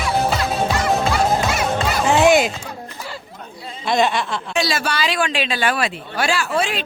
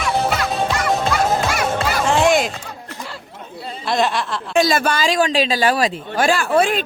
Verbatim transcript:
അല്ല ഭാര്യ കൊണ്ടുപോയിട്ടല്ലോ അത് മതി. ഒരാ ഒരു